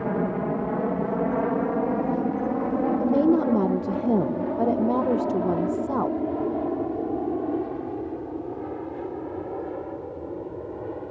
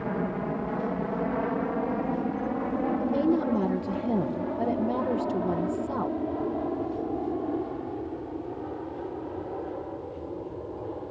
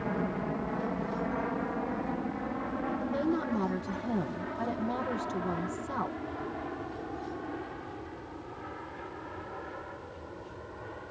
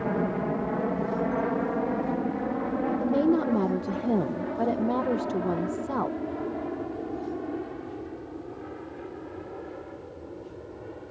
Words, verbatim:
It may not matter to him, but it matters to oneself.